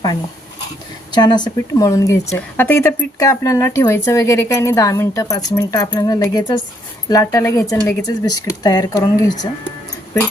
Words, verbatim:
पाणी छान असं पीठ मळून घ्यायचं आहे. आता इथं पीठ काय आपल्याला ठेवायचं वगैरे काही नाही. दहा मिनटं पाच मिनटं आपल्याला लगेचच लाटायला घ्यायचं आणि लगेचच बिस्किट तयार करून घ्यायचं. पीठ